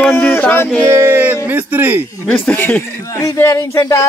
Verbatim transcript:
Tanjit, Tanjit, Mistri, Mistri, preparing center.